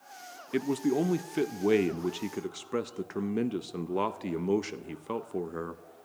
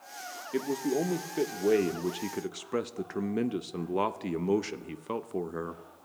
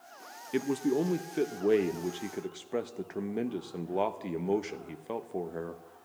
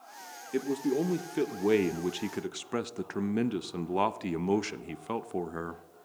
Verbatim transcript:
It was the only fit way in which he could express the tremendous and lofty emotion he felt for her.